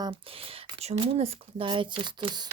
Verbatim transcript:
Чому не складаються стосунки?